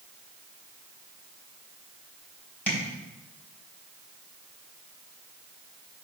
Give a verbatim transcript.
(no speech)